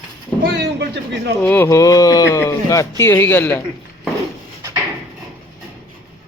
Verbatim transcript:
ਓਏ ਉਂਗਲ ਚਿਪਕੀ ਸੀ ਨਾਲ ਓਹੋ ਘਾਤੀ ਉਹੀ ਗੱਲ ਆ